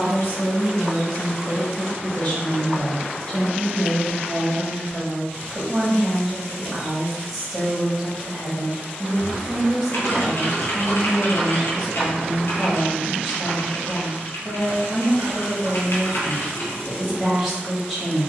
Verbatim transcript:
Father slowly rose and quitted his position on the bed, gently laid his head on the pillow, put one hand over the eyes, still looked up to heaven, and with the fingers of the other, handing the ring of his back on the pillow and each side of the ground. For I am not the Lord knows me, it is vast great change.